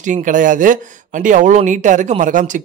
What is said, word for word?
கிடையாது. வண்டி அவ்வளோ நீட்டாக இருக்குது. மறக்காம செக்